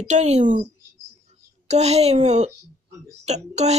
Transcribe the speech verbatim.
Don't even go ahead and real, go ahead.